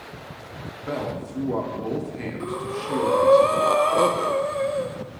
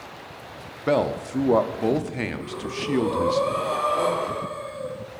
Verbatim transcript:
Bell threw up both hands to shield herself.